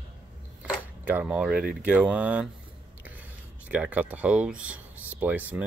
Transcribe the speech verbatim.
Got them all ready to go on. Just gotta cut the hose, splice them in.